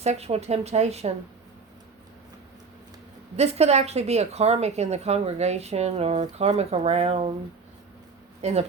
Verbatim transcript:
sexual temptation. This could actually be a karmic in the congregation or karmic around in the